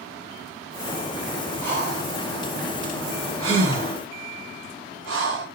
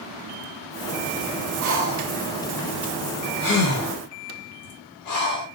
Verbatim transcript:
(no speech)